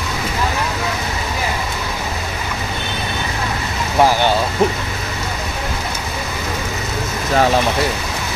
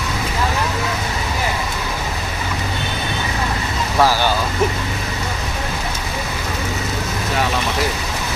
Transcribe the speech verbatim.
Wow. Chào là mặt